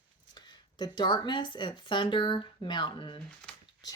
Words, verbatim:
The Darkness at Thunder Mountain,